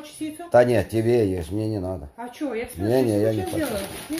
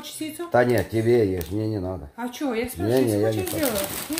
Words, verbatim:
Частицу? Да нет, тебе ешь, мне не надо. А что, я спрашиваю, не, не, я не хочу.